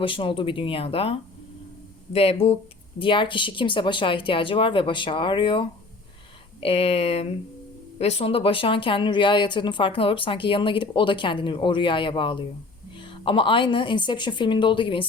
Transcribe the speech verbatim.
savaşın olduğu bir dünyada ve bu diğer kişi kimse Başak'a ihtiyacı var ve Başak'ı arıyor. Ee, ve sonunda Başak'ın kendini rüyaya yatırdığının farkına varıp sanki yanına gidip o da kendini o rüyaya bağlıyor. Ama aynı Inception filminde olduğu gibi